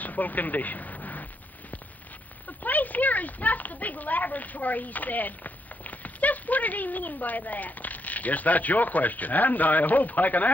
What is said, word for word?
full condition. The place here is just a big laboratory, he said. Just what did he mean by that? Guess that's your question. And I hope I can answer.